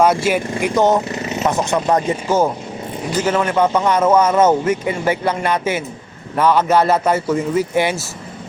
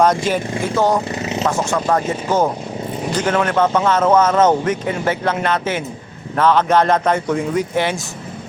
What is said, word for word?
budget. Ito, pasok sa budget ko. Hindi ko naman ipapang araw-araw. Weekend bike lang natin. Nakakagala tayo tuwing weekends.